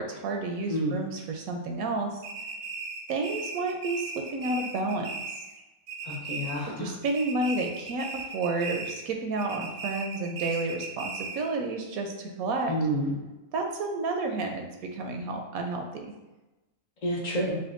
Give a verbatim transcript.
it's hard to use Mm. rooms for something else, things might be slipping out of balance. Okay, If they're yeah. spending money they can't afford or skipping out on friends and daily responsibilities just to collect, Mm. that's another hint it's becoming health- unhealthy. Yeah, true.